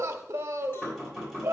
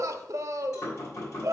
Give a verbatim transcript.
(no speech)